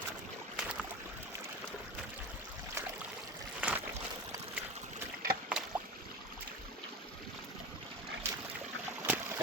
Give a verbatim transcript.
(no speech)